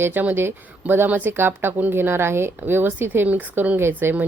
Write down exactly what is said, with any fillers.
याच्यामध्ये बदामाचे काप टाकून घेणार आहे. व्यवस्थित हे मिक्स करून घ्यायचं आहे.